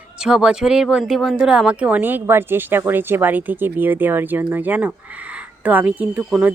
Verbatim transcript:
ছ বছরের বন্দি বন্ধুরা আমাকে অনেকবার চেষ্টা করেছে বাড়ি থেকে বিয়ে দেওয়ার জন্য, জানো। তো আমি কিন্তু কোনো